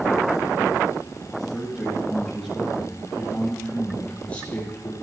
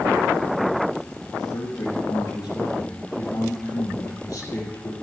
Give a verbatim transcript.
Very great models, right? Beyond human, escape to